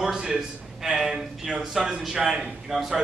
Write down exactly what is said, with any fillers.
Horses, and you know the sun isn't shining. You know, I'm sorry.